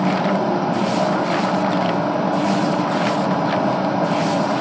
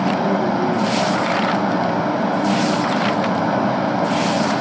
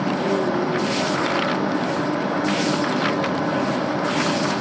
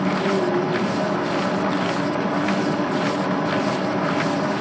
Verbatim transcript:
(no speech)